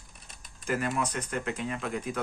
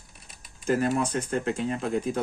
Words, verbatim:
tenemos este pequeño paquetito